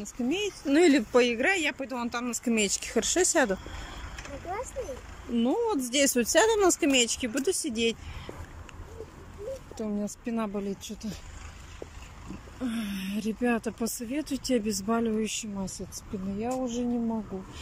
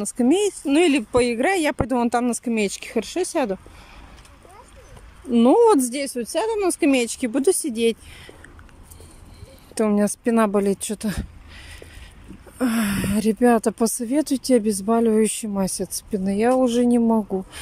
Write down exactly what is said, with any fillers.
На скамейке, ну или поиграй, я пойду вон там на скамеечке, хорошо сяду? Ну вот здесь вот сяду на скамеечке, буду сидеть. То у меня спина болит что-то. Ребята, посоветуйте обезболивающий мазь от спины, я уже не могу.